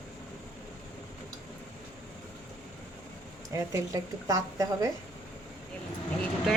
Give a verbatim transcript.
এবার তেলটা একটু তাপতে হবে। এই দুটো